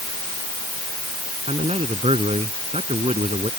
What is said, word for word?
On the night of the burglary, Doctor Wood was away.